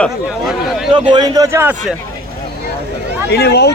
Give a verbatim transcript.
તો ગોવિંદો ક્યાં હશે એની વહુ